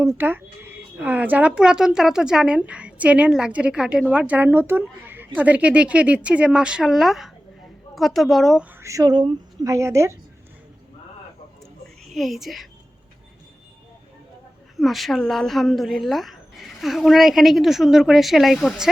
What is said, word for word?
রুমটা যারা পুরাতন তারা তো জানেন, চেনেন লাক্সারি কার্টেন ওয়ার্ড। যারা নতুন তাদেরকে দেখিয়ে দিচ্ছি যে মাশাআল্লাহ কত বড় শোরুম ভাইয়াদের। এই যে মাশাআল্লাহ আলহামদুলিল্লাহ, ওনারা এখানে কিন্তু সুন্দর করে সেলাই করছে।